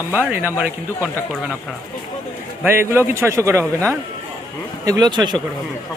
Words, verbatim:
Number, এই নাম্বারে কিন্তু কন্ট্যাক্ট করবেন আপনারা। ভাই এগুলো কি ছয়শো করে হবে না? এগুলো ছয়শো করে হবে।